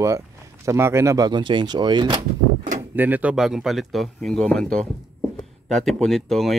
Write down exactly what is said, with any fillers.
Sa makina bagong change oil. Then ito bagong palit to, yung goman to. Dati punit to, ngayon